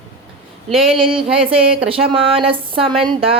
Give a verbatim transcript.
லேலில் ஹெசே கிருஷமானஸ் Samantha